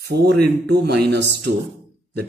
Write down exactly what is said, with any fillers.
four into minus two, that